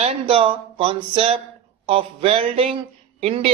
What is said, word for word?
and the concept of welding India